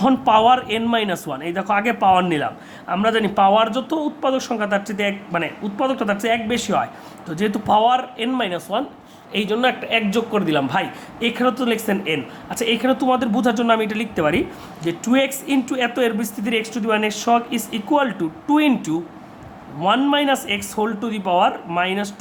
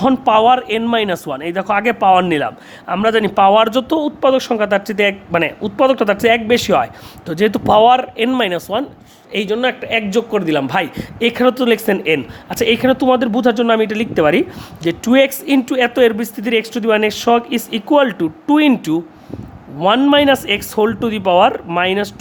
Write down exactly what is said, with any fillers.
এখন পাওয়ার N minus one, এই দেখো আগে পাওয়ার নিলাম, আমরা জানি পাওয়ার যত উৎপাদক সংখ্যা তার চেয়ে এক মানে উৎপাদকটা তার চেয়ে এক বেশি হয়, তো যেহেতু পাওয়ার এন মাইনাস ওয়ান এই জন্য একটা এক যোগ করে দিলাম। ভাই এখানে তো লিখছেন এন, আচ্ছা এখানে তোমাদের বোঝার জন্য আমি এটা লিখতে পারি যে টু এক্স ইন্টু এত এর বিস্তৃতির x to the one x সহগ is equal to two into one minus x whole to the power minus